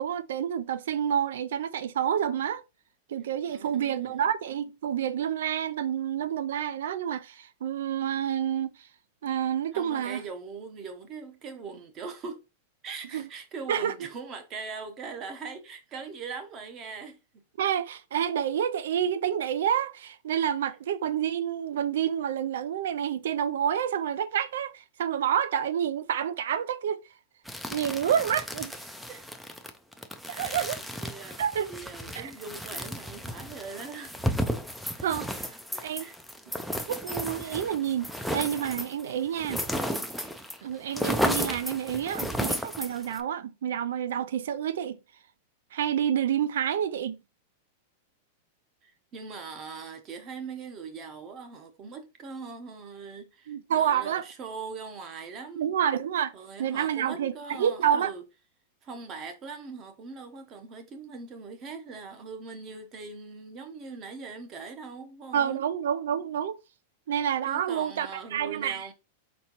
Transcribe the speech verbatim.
Đúng rồi, tuyển thực tập sinh vô để cho nó chạy số giùm á, kiểu, kiểu vậy, phụ việc đồ đó À. chị, phụ việc lum la tùm lum tùm la vậy đó. Nhưng mà, ừm, mà, ờ, nói chung Hông, mà là nghe vụ vụ cái cái quần chỗ cái quần chỗ mặc karaoke là thấy cấn dữ lắm rồi á nghe. Ê, ê, đĩ á chị, cái tính đĩ á, nên là mặc cái quần jean quần jean mà lửng lửng này này, trên đầu gối á, xong rồi rách rách á, xong rồi bó, trời ơi, nhìn phản cảm chắc, ơ, nhìn ngứa mắt. Chị, à, chị, à, tính gu của em hông phải rồi đó. Không, em thích ý là nhìn ê, nhưng mà em để ý nha, ừ, em đi làm em để ý á, khúc mà giàu giàu á, mà giàu mà giàu thiệt sự á chị, hay đi Dream Thái nha chị. Nhưng mà chị thấy mấy cái người giàu á, họ cũng ít có, Show gọi off là, lắm. show ra ngoài lắm. Đúng rồi, đúng rồi, Rồi người ta họ mà cũng giàu ít thiệt có là ít show lắm. ừ, phông bạt lắm, họ cũng đâu có cần phải chứng minh cho người khác là, ừ, mình nhiều tiền giống như nãy giờ em kể đâu, phải Ừ, hông? đúng, đúng, đúng, đúng. Nên là Chứ đó, gu còn, chọn bạn ờ, trai người nha bà. nào